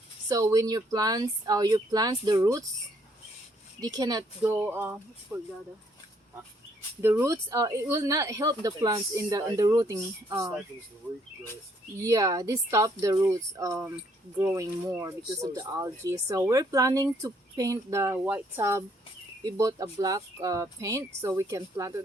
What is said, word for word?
So when your plants, uh, your plants, the roots, they cannot go. Uh, what's called that? Huh? The roots, uh, it will not help the plants in the in the rooting. Uh, yeah, this stop the roots um growing more because of the algae. So we're planning to paint the white tub. We bought a black uh, paint so we can plant it